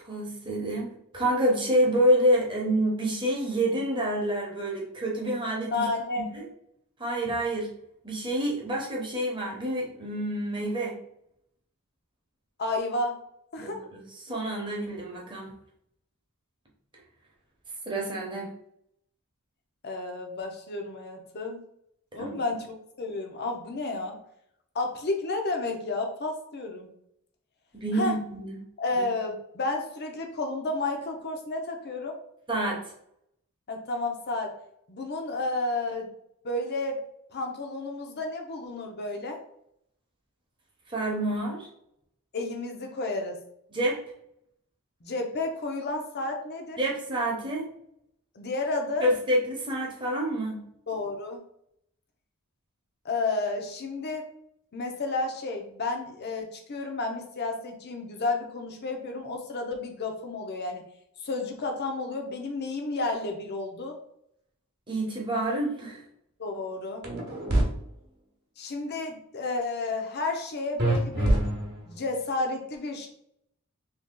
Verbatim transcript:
Pas dedim. Kanka şey böyle em, bir şeyi yedin derler böyle kötü bir hale Nane. düşünce. Hayır hayır. Bir şeyi başka bir şey var. Bir mm, meyve. Ayva. Doğru. Son anda bildim bakalım. Sıra sende. Ee, başlıyorum hayatım. Oğlum Tamam. ben çok seviyorum. Aa bu ne ya? Aplik ne demek ya? Pas diyorum. Ha, Bilmiyorum. ben sürekli kolumda Michael Kors ne takıyorum? Saat. Ha, tamam saat. Bunun e, böyle pantolonumuzda ne bulunur böyle? Fermuar. Elimizi koyarız. Cep. Cephe koyulan saat nedir? Cep saati. Diğer adı? Köstekli saat falan mı? Doğru. Ee, şimdi mesela şey ben e, çıkıyorum, ben bir siyasetçiyim, güzel bir konuşma yapıyorum, o sırada bir gafım oluyor, yani sözcük hatam oluyor, benim neyim yerle bir oldu? İtibarın. Doğru. Şimdi e, her şeye böyle bir cesaretli bir